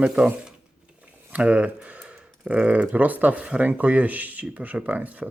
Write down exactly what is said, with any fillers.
to e, e, rozstaw rękojeści, proszę Państwa.